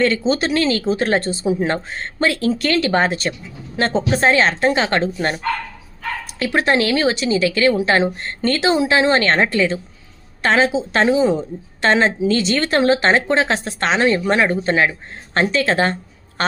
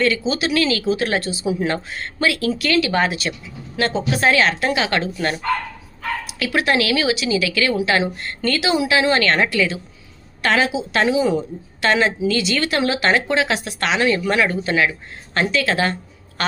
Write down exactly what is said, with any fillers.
వేరే కూతుర్ని నీ కూతురులా చూసుకుంటున్నావు, మరి ఇంకేంటి బాధ చెప్పు, నాకు ఒక్కసారి అర్థం కాక అడుగుతున్నాను. ఇప్పుడు తనేమీ వచ్చి నీ దగ్గరే ఉంటాను నీతో ఉంటాను అని అనట్లేదు, తనకు తను తన నీ జీవితంలో తనకు కూడా కాస్త స్థానం ఇవ్వమని అడుగుతున్నాడు, అంతే కదా.